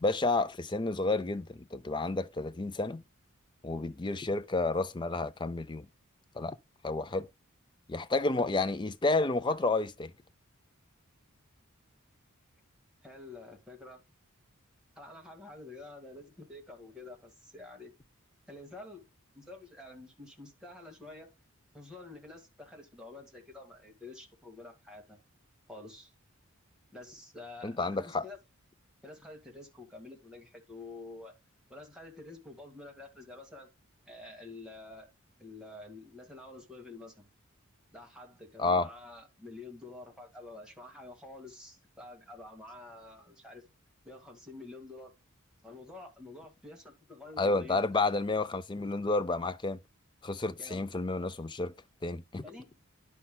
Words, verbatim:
باشا في سن صغير جدا، انت بتبقى عندك ثلاثين سنة وبتدير شركة راس مالها كام مليون. فلا هو حلو، يحتاج الم... يعني يستاهل المخاطرة، اه يستاهل. هل الفكرة، انا أنا حابب حاجه زي كده، انا لازم تيكر وكده، بس يعني الانسان الانسان مش يعني مش مش مستاهله شويه، خصوصا ان في ناس دخلت في دوامات زي كده وما قدرتش تخرج منها في حياتها خالص. بس انت آه، عندك بس في حق. ناس في ناس خدت الريسك وكملت ونجحت و... وناس خدت الريسك وباظت منها في الاخر، زي مثلا آه، ال... ال... الناس اللي عملوا سويفل مثلا. ده حد كان اه معاه مليون دولار، فجأة ما بقاش معاه حاجة خالص، فجأة بقى معاه مش عارف مية وخمسين مليون دولار. فالموضوع الموضوع بيحصل فيه تغير ايوه، انت عارف رهيب. بعد ال مية وخمسين مليون دولار بقى معاك كام؟ خسر كام؟ تسعين في المية من اسهم الشركة تاني. تاني؟